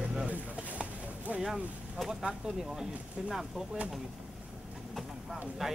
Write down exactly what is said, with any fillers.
ว่าย่ำเขาก็ตัดตัวนี้ออกเป็นน้ำตกเลยผม